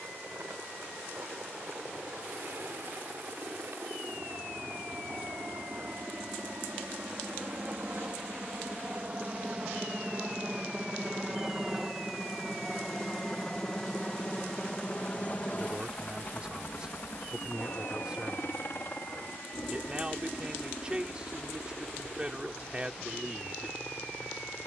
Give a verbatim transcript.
Opening it without ceremony. It now became a chase in which the Confederates had the lead.